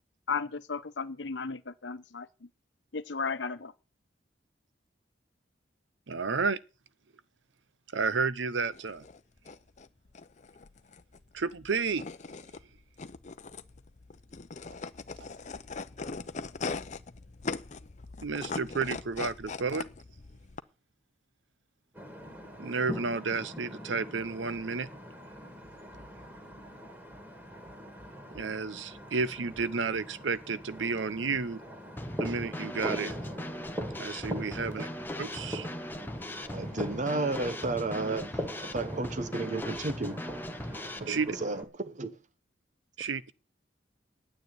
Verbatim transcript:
I'm just focused on getting my makeup done so I can get to where I gotta go. All right. I heard you that time. Triple P. Mister Pretty Provocative Poet. Nerve and audacity to type in one minute. As if you did not expect it to be on you the minute you got it. I see we haven't. Oops. I did not. I thought, uh, I thought Coach was going to get particular. She did. Uh, she